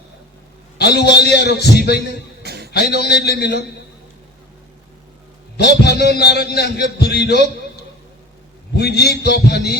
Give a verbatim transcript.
Aluwalia rok sibay na. Hainong neble milon. Dopano narak na hanggang buridok. Buji dopani.